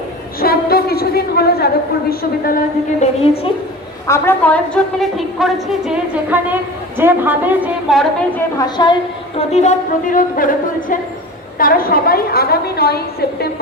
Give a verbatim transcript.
সদ্য কিছুদিন হলো যাদবপুর বিশ্ববিদ্যালয় থেকে বেরিয়েছি। আমরা কয়েকজন মিলে ঠিক করেছি যে যেখানে যেভাবে যে মর্মে যে ভাষায় প্রতিবাদ প্রতিরোধ গড়ে তুলছেন তারা সবাই আগামী নয়ই সেপ্টেম্বর